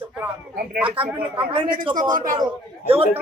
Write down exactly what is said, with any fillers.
చెప్తున్నాను. కంప్లైంట్ ఇచ్చుకోమంటారు.